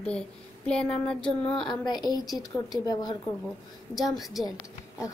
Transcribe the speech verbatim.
Plane আনার জন্য আমরা এই চিট কোডটি ব্যবহার করব, জাম্প জেট।